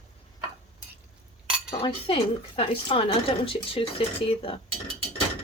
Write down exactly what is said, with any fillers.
But I think that is fine. I don't want it too thick either.